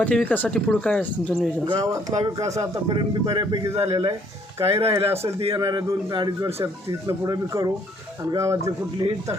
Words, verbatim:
गावाच्या विकासासाठी पुढे काय आहे तुमचं नियोजन? गावातला विकास आतापर्यंत बी बऱ्यापैकी झालेला आहे. काही राहिलं असेल ती येणाऱ्या दोन अडीच वर्षात तिथनं पुढे बी करू आणि गावातली कुठलीही